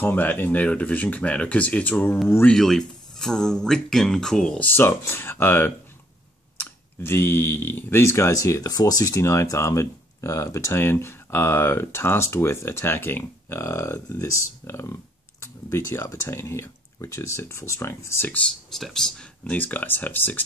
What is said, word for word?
combat in NATO Division Commander, because it's really freaking cool. So, uh, the these guys here, the four sixty-ninth Armored uh, Battalion, are tasked with attacking uh, this um, B T R battalion here, which is at full strength, six steps. And these guys have six